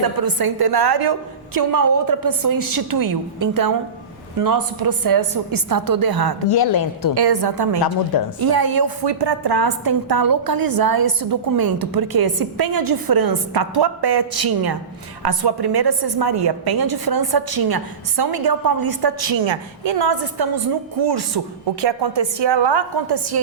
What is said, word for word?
para o centenário que uma outra pessoa instituiu. Então, nosso processo está todo errado. E é lento. Exatamente. Da mudança. E aí eu fui para trás tentar localizar esse documento, porque se Penha de França, Tatuapé tinha a sua primeira sesmaria, Penha de França tinha, São Miguel Paulista tinha, e nós estamos no curso. O que acontecia lá, acontecia